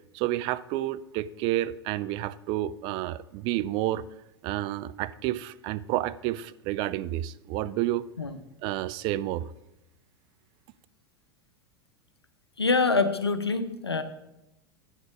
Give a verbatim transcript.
So we have to take care, and we have to uh, be more uh, active and proactive regarding this. What do you Hmm. uh, say more? Yeah, absolutely. Uh,